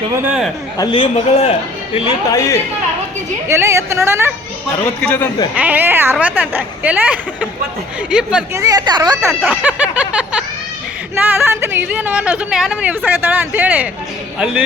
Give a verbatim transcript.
ಅಲ್ಲಿ ಮಗಳ ಇಲ್ಲಿ ತಾಯಿ ಎಲ್ಲ ಎತ್ತು ನೋಡೋಣ ಅರವತ್ತು ಕೆಜಿ ಅದಂತೆ ಏ ಅರವತ್ತಂತ ಎಲ್ಲ ಇಪ್ಪತ್ತು ಕೆಜಿ ಎತ್ತು ಅರವತ್ತಂತ ನಾ ಅದ ಅಂತೀನಿ ಇದೇನು ಸುಮ್ಮನೆ ಯಾವ ನಮ್ಗೆ ಎಬ್ಸಾಗತ್ತಾಳ ಅಂತ ಹೇಳಿ ಅಲ್ಲಿ